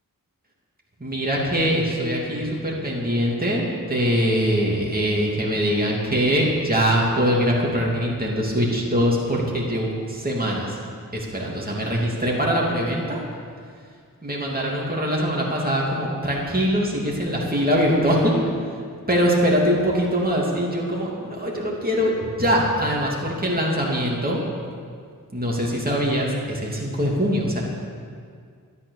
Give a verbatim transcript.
Mira que estoy aquí súper pendiente de eh, que me digan que ya puedo ir a comprar mi Nintendo Switch dos porque llevo semanas esperando. O sea, me registré para la preventa. Me mandaron un correo la semana pasada como, tranquilo, sigues en la fila virtual, pero espérate un poquito más. Y yo como, no, yo lo quiero ya. Además porque el lanzamiento, no sé si sabías, es el cinco de junio. O sea,